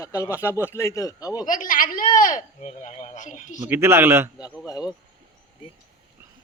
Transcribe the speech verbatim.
सकाळपासून बसलं इथं बघ लागलं. मग किती लागलं दाखव काय बघ.